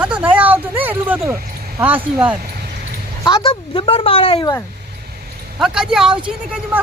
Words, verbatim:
તો નહીં આવતું ને એટલું બધું. હા સી વાત. આ તો જબર માળા ઈવન. હા કદી આવશે ને કદી